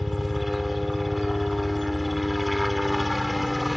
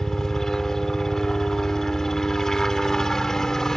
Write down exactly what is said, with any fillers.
(no speech)